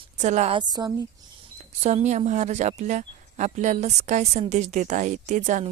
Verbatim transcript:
चला आज स्वामी स्वामी महाराज आपल्या आपल्याला काय संदेश देत आहे ते जाणून